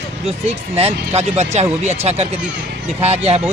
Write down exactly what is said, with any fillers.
जो six ninth का जो बच्चा है वो भी अच्छा करके दिखाया गया है। बहुत